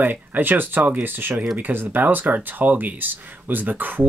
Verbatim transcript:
I chose Tall Geese to show here because the Battle Scarred Tall Geese was the cool